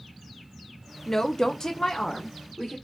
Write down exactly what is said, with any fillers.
No, don't take my arm. We can...